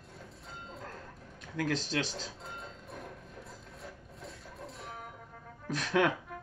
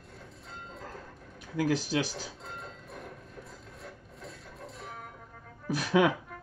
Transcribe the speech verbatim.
I think it's just...